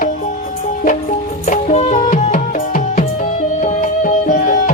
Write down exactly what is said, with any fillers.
(no speech)